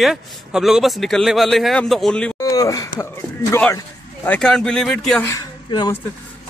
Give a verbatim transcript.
हम लोग बस निकलने वाले हैं। हम the only God I can't believe it. क्या नमस्ते।